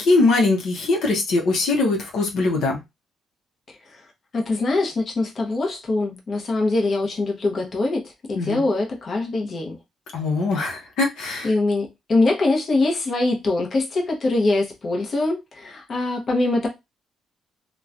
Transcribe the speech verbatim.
Какие маленькие хитрости усиливают вкус блюда? А ты знаешь, начну с того, что на самом деле я очень люблю готовить и Мгм. делаю это каждый день. О, И у меня, и у меня, конечно, есть свои тонкости, которые я использую. А, помимо того,